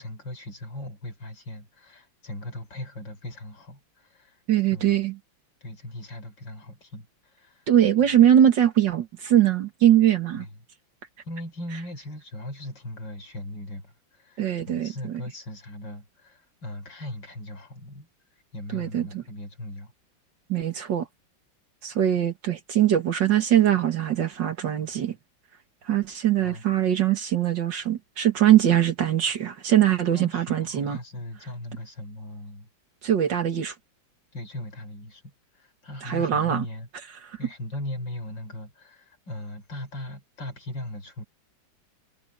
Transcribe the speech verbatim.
成歌曲之后，会发现整个都配合的非常好，对对就对对整体下来都非常好听。对，为什么要那么在乎咬字呢？音乐对，嘛。因为听音乐其实主要就是听个旋律，对吧？对对对字歌词啥的，嗯、看一看就好了，也没有对对对，那么特别重要。没错。所以对，经久不衰，他现在好像还在发专辑。他现在哦，发了一张新的，叫什么？是专辑还是单曲啊？现在还流行发单曲专辑吗？好像是叫那个什么，最伟大的艺术，对，最伟大的艺术。他好还像有郎朗。很多年，对，很多年没有那个，呃，大大大批量的出。